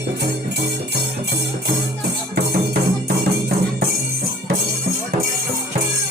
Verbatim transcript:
(no speech)